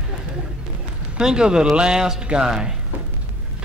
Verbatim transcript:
Think of the last guy